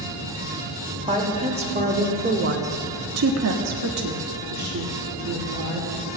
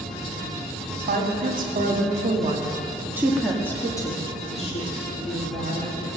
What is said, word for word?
Five pence for a little one, two pence for two, she replied.